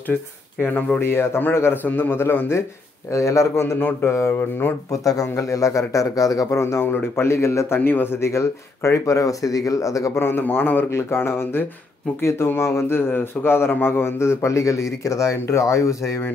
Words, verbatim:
நம்மளுடைய தமிழக அரசு வந்து முதல்ல வந்து எல்லாருக்கும் வந்து நோட் நோட் புத்தகங்கள் எல்லாம் கரெக்டாக இருக்குது. அதுக்கப்புறம் வந்து அவங்களுடைய பள்ளிகளில் தண்ணி வசதிகள், கழிப்பறை வசதிகள், அதுக்கப்புறம் வந்து மாணவர்களுக்கான வந்து முக்கியத்துவமாக வந்து சுகாதாரமாக வந்து பள்ளிகள் இருக்கிறதா என்று ஆய்வு செய்ய வேண்டும்.